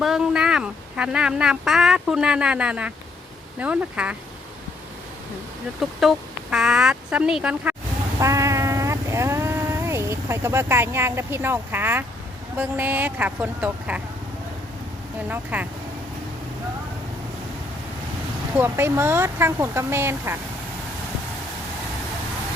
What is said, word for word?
เบิ้งน้ำทานน้ำน้ำปาดพูนานานานาเนาะนะคะตุกตุกปาดซ้ำนี่ก่อนค่ะปาดเอ้ยคอยกระเบื้องกายยางเด้อพี่น้องค่ะเบิ้งแน่ค่ะฝนตกค่ะเนาะค่ะถ่วมไปเมิดทางขุนกระแมนค่ะ